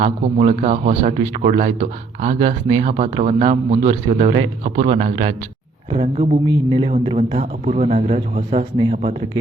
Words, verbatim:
ಹಾಕುವ ಮೂಲಕ ಹೊಸ ಟ್ವಿಸ್ಟ್ ಕೊಡಲಾಯಿತು. ಆಗ ಸ್ನೇಹ ಪಾತ್ರವನ್ನು ಮುಂದುವರಿಸಿದವರೇ ಅಪೂರ್ವ ನಾಗರಾಜ್. ರಂಗಭೂಮಿ ಹಿನ್ನೆಲೆ ಹೊಂದಿರುವಂತಹ ಅಪೂರ್ವ ನಾಗರಾಜ್ ಹೊಸ ಸ್ನೇಹ ಪಾತ್ರಕ್ಕೆ